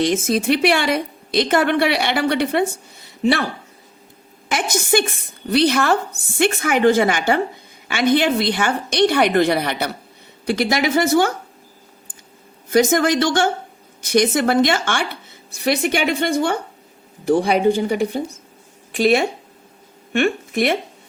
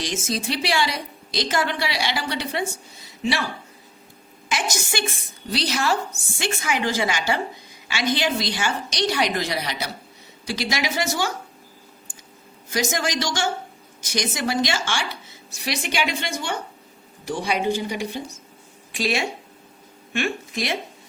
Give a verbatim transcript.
ए सी three पे आ रहे हैं, एक कार्बन का एटम का difference. Now H six we have six hydrogen atom and here we have eight hydrogen atom. तो कितना डिफरेंस हुआ? फिर से वही दोगा, छह से बन गया आठ. फिर से क्या डिफरेंस हुआ? दो हाइड्रोजन का डिफरेंस. क्लियर? हम्म क्लियर?